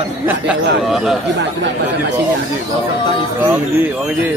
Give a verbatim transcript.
Kibat kibat bahasa Pacinya. Wong Ji, Wong Ji.